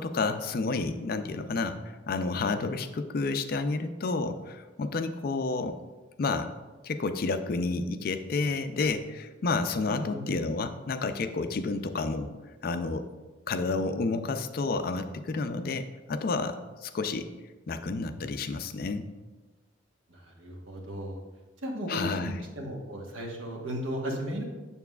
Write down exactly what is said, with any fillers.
とか、すごい、なんていうのかな、あの、ハードル低くしてあげると、ほんとにこう、まあ、結構気楽に行けて、で、まあ、その後っていうのは、なんか結構気分とかも、あの、体を動かすと上がってくるので、あとは少し楽になったりしますね。なるほど。じゃあもう、いずれはい。にしても、こう、最初運動を始める